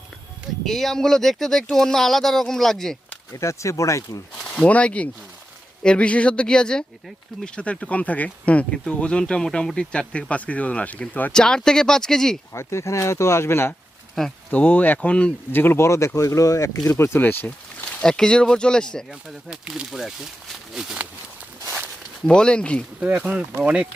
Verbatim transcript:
এই আমগুলো দেখতে তো একটু অন্য আলাদা রকম লাগছে। এটা হচ্ছে বোনাই কিং। বোনাই কিং এর বিশেষত্ব কি আছে? এটা একটু মিষ্টতা একটু কম থাকে, কিন্তু ওজনটা মোটামুটি চার থেকে পাঁচ কেজি ওজন আসে। কিন্তু চার থেকে পাঁচ কেজি হয়তো এখানে হয়তো আসবে না, তবু এখন যেগুলো বড় দেখো এগুলো এক কেজির উপর চলে এসে। এক কেজির উপর চলে এসছে? দেখো এক কেজির উপরে আছে। বলেন কি? তো এখন অনেক